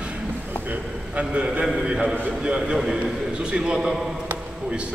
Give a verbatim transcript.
Okay. And uh, then we have the, the only Susiluoto, who is